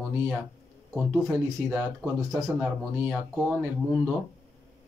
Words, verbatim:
armonía con tu felicidad, cuando estás en armonía con el mundo,